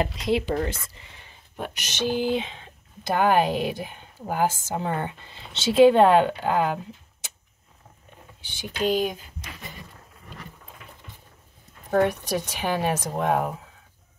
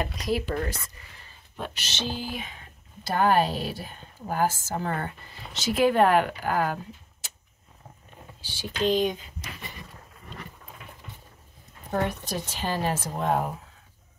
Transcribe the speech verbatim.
papers, but she died last summer. She gave a, um, she gave birth to ten as well.